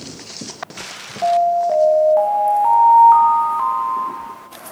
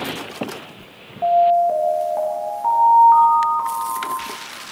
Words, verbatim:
(no speech)